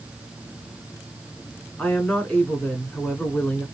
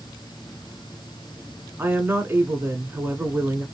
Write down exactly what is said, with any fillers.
I am not able then, however willing,